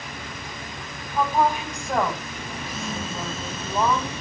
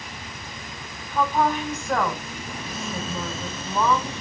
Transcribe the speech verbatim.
Papa himself, said Margaret, long